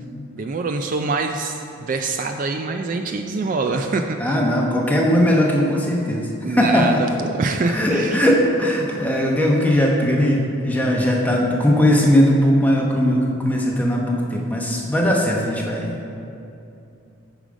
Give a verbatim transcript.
Demorou, não sou mais versado aí, mas a gente desenrola. Ah, não, qualquer um é melhor que eu, com certeza. Nada, pô. É, eu que já treinei, já, já tá com conhecimento um pouco maior que o meu, que eu comecei a treinar há pouco tempo, mas vai dar certo, a gente vai.